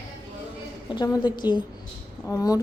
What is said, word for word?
এটার মধ্যে কি মুরগি